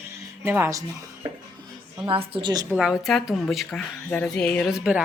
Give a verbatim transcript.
Неважно. У нас тут же ж була оця тумбочка. Зараз я її розбираю.